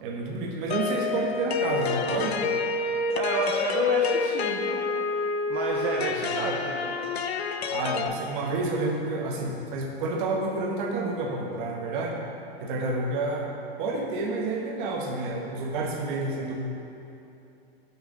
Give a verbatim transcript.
É muito bonito, mas eu não sei se pode ter na casa, você pode? É, eu acho que eu acho que sim. Mas é necessário. Ah, assim, uma vez eu lembro que, assim, faz, quando eu tava procurando tartaruga pra comprar, na verdade, e tartaruga pode ter, mas é legal, assim, né? Os lugares que vendem, assim,